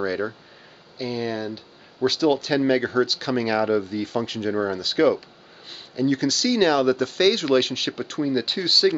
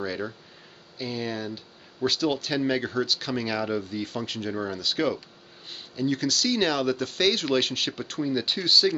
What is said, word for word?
generator, and we're still at ten megahertz coming out of the function generator on the scope. And you can see now that the phase relationship between the two signals